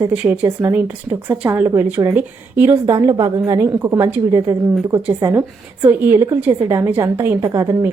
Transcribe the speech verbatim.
అయితే షేర్ చేస్తున్నాను. ఇంట్రెస్ట్ ఉంటే ఒకసారి ఛానల్లోకి వెళ్ళి చూడండి. ఈరోజు దానిలో భాగంగానే ఇంకొక మంచి వీడియో అయితే ముందుకు వచ్చేసాను. సో ఈ ఎలుకలు చేసే డ్యామేజ్ అంతా ఇంత కాదని మీకు